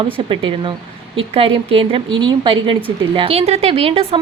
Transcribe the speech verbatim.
ആവശ്യപ്പെട്ടിരുന്നു. ഇക്കാര്യം കേന്ദ്രം ഇനിയും പരിഗണിച്ചിട്ടില്ല. കേന്ദ്രത്തെ വീണ്ടും